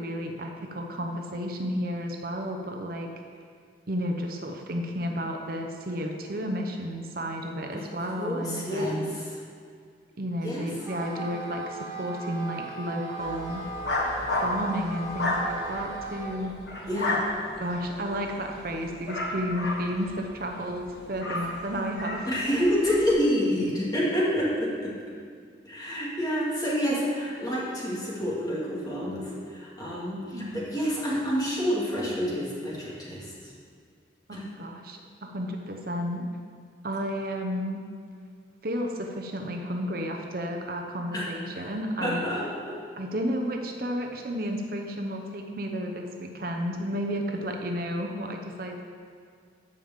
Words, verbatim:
really ethical conversation here as well, but like, you know, just sort of thinking about the C O two emissions side of it as Of well, course, and um, yes. you know, the Yes. the idea of like supporting like local farming and things like that too. Yeah. Gosh, I like that phrase. These green beans have travelled further north than I have. Indeed. Yeah, so yes, like to support the local farmers. Um, but yes, I'm, I'm sure the fresh food is the better it tastes. Oh gosh, a hundred percent. I um feel sufficiently hungry after our conversation, and I don't know which direction the inspiration will take me though this weekend. Maybe I could let you know what I decide.